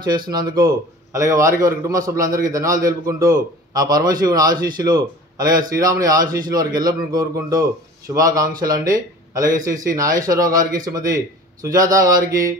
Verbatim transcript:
చేస్తున్నందుకు అలాగే వారికి వారి కుటుంబ సభ్యులందరికీ ధన్యవాదాలు తెలుపుకుంటూ ఆ పరమశివుని ఆశీస్సులు అలాగే శ్రీరాముని ఆశీస్సులు వారికి ఎల్లప్పుడూ కోరుకుంటూ శుభాకాంక్షలు అండి. అలాగే శ్రీ శ్రీ నాగేశ్వరరావు గారికి, శ్రీమతి సుజాత గారికి,